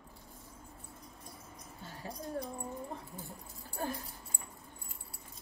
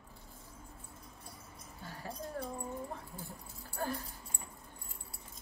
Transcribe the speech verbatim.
Hello.